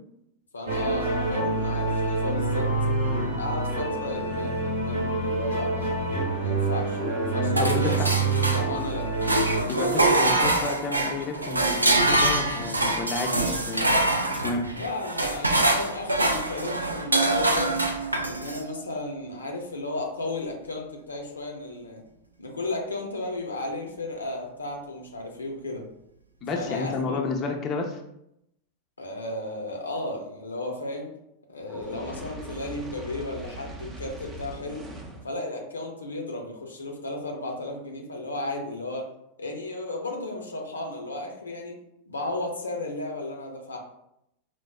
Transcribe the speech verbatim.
ولا عادي مش انا مثلا عارف اللي هو اقوي الاكونت بتاعي شويه ان ان كل اكونت بقى بيبقى عليه الفرقه بتاعته ومش عارف ايه وكده. بس يعني انت الموضوع بالنسبه لك كده بس؟ اه آه، اللي هو فاهم. آه لو مثلا في نادي مبابي ولا حد الكارت بتاعه حلو فلاقي الاكونت بيضرب يخش له في ثلاثة اربعة آلاف جنيه، فاللي هو عادي اللي هو يعني برضه هي مش ربحانه، اللي هو اخر يعني بعوض سعر اللعبه اللي انا دفعته.